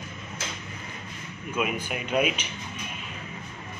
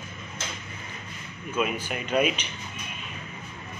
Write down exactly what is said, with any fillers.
Go inside, right?